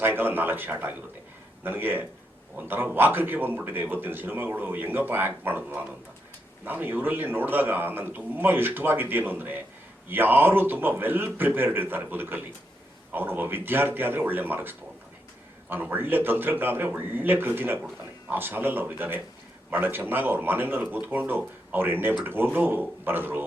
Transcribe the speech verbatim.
ಸಾಯಂಕಾಲ ನಾಲ್ಕು ಶಾಟ್ ಆಗಿರುತ್ತೆ. ನನಗೆ ಒಂಥರ ವಾಕರಿಕೆ ಬಂದ್ಬಿಟ್ಟಿದೆ ಇವತ್ತಿನ ಸಿನಿಮಾಗಳು ಹೆಂಗಪ್ಪ ಆ್ಯಕ್ಟ್ ಮಾಡೋದು ನಾನು ಅಂತ. ನಾನು ಇವರಲ್ಲಿ ನೋಡಿದಾಗ ನನಗೆ ತುಂಬ ಇಷ್ಟವಾಗಿದ್ದೇನು ಅಂದರೆ, ಯಾರು ತುಂಬ ವೆಲ್ ಪ್ರಿಪೇರ್ಡ್ ಇರ್ತಾರೆ ಬದುಕಲ್ಲಿ. ಅವನೊಬ್ಬ ವಿದ್ಯಾರ್ಥಿ ಆದರೆ ಒಳ್ಳೆ ಮಾರ್ಕ್ಸ್ ತೊಗೊತಾನೆ, ಅವನು ಒಳ್ಳೆ ತಂತ್ರಜ್ಞ ಆದರೆ ಒಳ್ಳೆ ಕೃತಿನ ಕೊಡ್ತಾನೆ. ಆ ಸಾಲಲ್ಲಿ ಅವ್ರು ಇದ್ದಾರೆ. ಭಾಳ ಚೆನ್ನಾಗಿ ಅವ್ರ ಮನೆಯಲ್ಲಿ ಕೂತ್ಕೊಂಡು ಅವ್ರು ಎಣ್ಣೆ ಬಿಟ್ಕೊಂಡು ಬರೆದ್ರು.